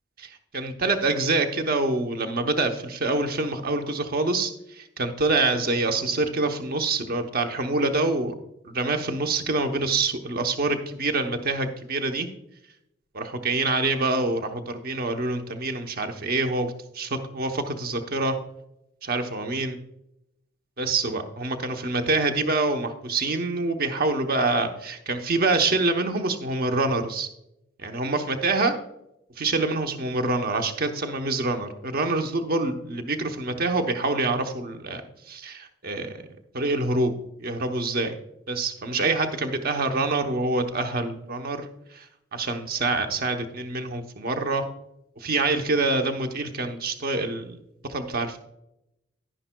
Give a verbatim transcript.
كان تلات أجزاء كده، ولما بدأ في في أول فيلم أول جزء خالص كان طلع زي أسانسير كده في النص اللي هو بتاع الحمولة ده، ورماه في النص كده ما بين الس- الأسوار الكبيرة المتاهة الكبيرة دي. وراحوا جايين عليه بقى وراحوا ضاربينه وقالوا له أنت مين ومش عارف إيه، وهو مش فاك... هو فقد الذاكرة، مش عارف هو مين. بس بقى هما كانوا في المتاهة دي بقى ومحبوسين وبيحاولوا بقى. كان في بقى شلة منهم اسمهم الرانرز، يعني هما في متاهة وفي شلة منهم اسمهم الرانر، عشان كده اتسمى ميز رانر. الرانرز دول دول اللي بيجروا في المتاهة وبيحاولوا يعرفوا ال- آه، طريق الهروب، يهربوا ازاي. بس فمش أي حد كان بيتأهل رانر، وهو اتأهل رانر عشان ساعد ساعد اتنين منهم في مرة. وفي عيل كده دمه تقيل كان مش طايق البطل بتاع الفيلم.